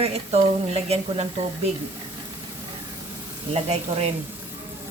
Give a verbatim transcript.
Ito, nilagyan ko ng tubig. Ilagay ko rin.